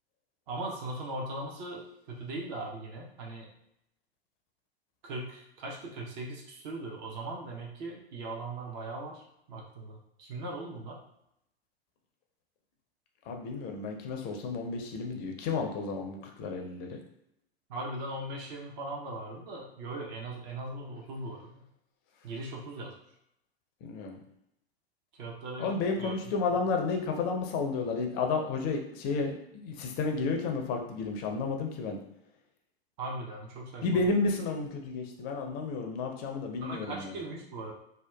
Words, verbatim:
Ama sınıfın ortalaması kötü değildi abi yine. Hani kırk kaçtı? kırk sekiz küsürdü. O zaman demek ki iyi alanlar bayağı var baktığında. Kimler oğlum bunlar? Abi bilmiyorum, ben kime sorsam on beş yirmi diyor. Kim aldı o zaman bu kırklar ellileri? Harbiden on beş yirmi falan da vardı da. Yo yo, en az en azından otuz vardı. Giriş otuz yazmış. Bilmiyorum. Kağıtları Oğlum benim gö- konuştuğum adamlar ne, kafadan mı sallıyorlar? Yani adam hoca şeye, sisteme giriyorken mi farklı girmiş, anlamadım ki ben. Harbiden çok Bir saçma. benim bir sınavım kötü geçti. Ben anlamıyorum. Ne yapacağımı da Sana bilmiyorum kaç yani. girmiş bu arada?